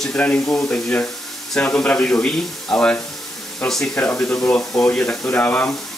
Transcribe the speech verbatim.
při tréninku, takže se na tom pravidlo ví, ale pro Sicher, aby to bylo v pohodě, tak to dávám.